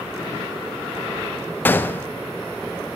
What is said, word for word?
(no speech)